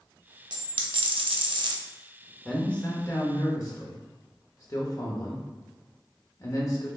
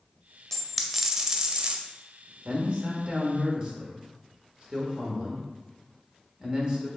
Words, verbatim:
Then he sat down nervously, still fumbling, and then stood